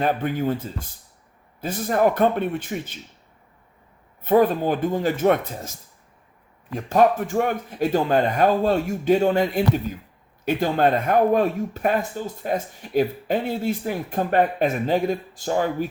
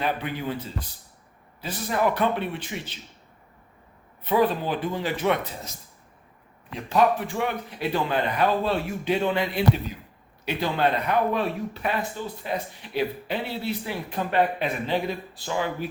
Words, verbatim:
not bring you into this. This is how a company would treat you. Furthermore, doing a drug test. You pop for drugs, it don't matter how well you did on that interview. It don't matter how well you passed those tests. If any of these things come back as a negative, sorry, we